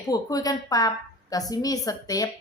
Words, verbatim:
พูดคุยกันปั๊บก็สิมีสเต็ป